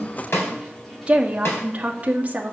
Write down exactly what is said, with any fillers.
Jerry often talked to himself.